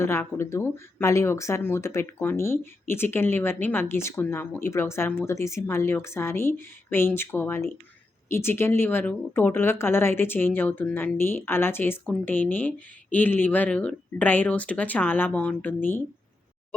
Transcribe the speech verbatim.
రాకూడదు. మళ్ళీ ఒకసారి మూత పెట్టుకొని ఈ చికెన్ లివర్ని మగ్గించుకుందాము. ఇప్పుడు ఒకసారి మూత తీసి మళ్ళీ ఒకసారి వేయించుకోవాలి. ఈ చికెన్ లివరు టోటల్గా కలర్ అయితే చేంజ్ అవుతుందండి. అలా చేసుకుంటేనే ఈ లివర్ డ్రై రోస్ట్గా చాలా బాగుంటుంది.